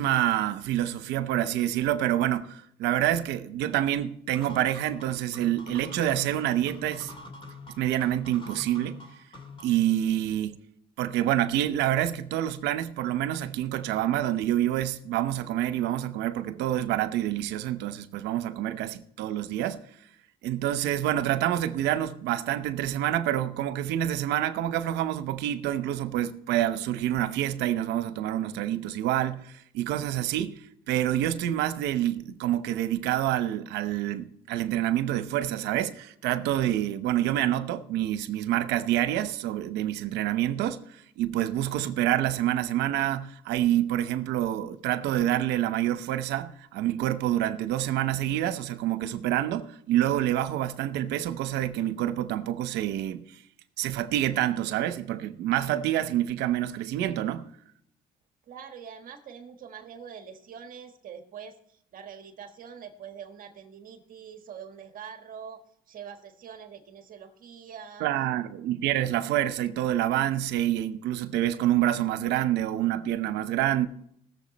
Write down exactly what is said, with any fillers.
misma filosofía, por así decirlo, pero bueno, la verdad es que yo también tengo pareja, entonces el, el hecho de hacer una dieta es, es medianamente imposible. Y porque bueno, aquí la verdad es que todos los planes, por lo menos aquí en Cochabamba, donde yo vivo, es vamos a comer y vamos a comer porque todo es barato y delicioso, entonces pues vamos a comer casi todos los días. Entonces, bueno, tratamos de cuidarnos bastante entre semana, pero como que fines de semana, como que aflojamos un poquito, incluso pues puede surgir una fiesta y nos vamos a tomar unos traguitos igual y cosas así, pero yo estoy más del, como que dedicado al, al, al entrenamiento de fuerza, ¿sabes? Trato de, bueno, yo me anoto mis, mis marcas diarias sobre, de mis entrenamientos y pues busco superarla semana a semana. Ahí, por ejemplo, trato de darle la mayor fuerza a mi cuerpo durante dos semanas seguidas, o sea, como que superando, y luego le bajo bastante el peso, cosa de que mi cuerpo tampoco se, se fatigue tanto, ¿sabes? Y porque más fatiga significa menos crecimiento, ¿no? Claro, y además tenés mucho más riesgo de lesiones, que después la rehabilitación, después de una tendinitis o de un desgarro, lleva sesiones de kinesiología. Claro, y pierdes la fuerza y todo el avance, e incluso te ves con un brazo más grande o una pierna más grande.